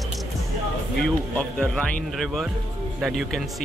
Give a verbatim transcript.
view of the Rhine River that you can see.